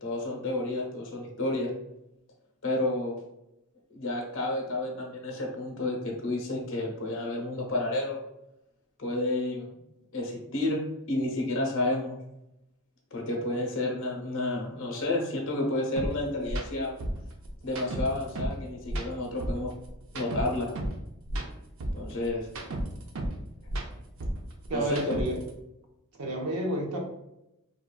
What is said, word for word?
Todos son teorías, todos son historias, pero ya cabe, cabe también ese punto de que tú dices que pueden haber mundos paralelos, pueden existir y ni siquiera sabemos, porque pueden ser una, una, no sé, siento que puede ser una inteligencia demasiado avanzada que ni siquiera nosotros podemos notarla. Entonces, no sé, sería, sería muy egoísta